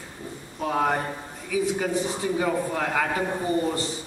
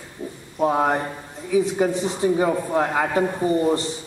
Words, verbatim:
uh, is consisting of uh, atom cores,